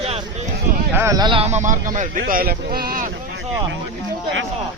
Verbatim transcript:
હા લાલા આમાં માર કમાલ દીપા એટલે